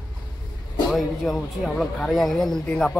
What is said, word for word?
அவ்வளோ இடிச்சு வாங்க போச்சு. அவ்வளோ கரையாங்கிறேன் அந்த எங்கள் அப்பா